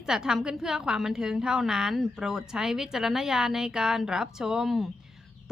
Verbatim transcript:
จะทำขึ้นเพื่อความบันเทิงเท่านั้นโปรดใช้วิจารณญาณในการรับชม